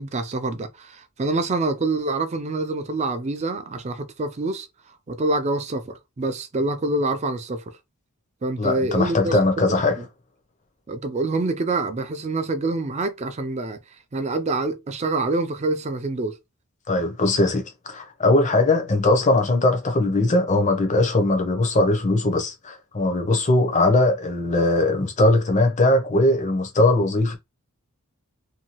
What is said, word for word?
بتاع السفر ده. فانا مثلا أنا كل اللي اعرفه ان انا لازم اطلع فيزا عشان احط فيها فلوس، واطلع جواز سفر. بس ده اللي أنا كل اللي اعرفه عن السفر. فانت لا، انت ايه اللي محتاج تعمل كذا حاجة. طب قولهم لي كده، بحيث ان انا اسجلهم معاك عشان يعني ابدا ع- اشتغل عليهم في خلال السنتين دول. طيب بص يا سيدي، اول حاجه انت اصلا عشان تعرف تاخد الفيزا، هو ما بيبقاش هم اللي بيبصوا عليه فلوس وبس. هم بيبصوا على ال- المستوى الاجتماعي بتاعك والمستوى الوظيفي.